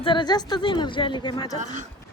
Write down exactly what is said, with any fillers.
जरा जास्तच एनर्जी आली काय माझ्यात.